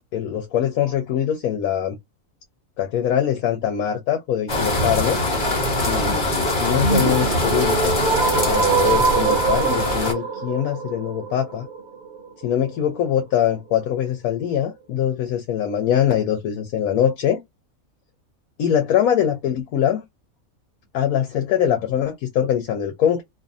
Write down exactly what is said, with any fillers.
eh, los cuales son recluidos en la Catedral de Santa Marta, puedo equivocarme, y no son muy seguros para poder definir quién va a ser el nuevo Papa. Si no me equivoco, votan cuatro veces al día, dos veces en la mañana y dos veces en la noche. Y la trama de la película habla acerca de la persona que está organizando el, con